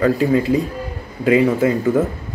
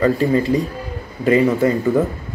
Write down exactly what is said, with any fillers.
ultimately drain होता है into the